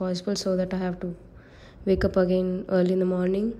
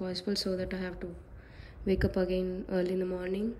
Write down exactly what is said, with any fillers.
possible, so that I have to wake up again early in the morning.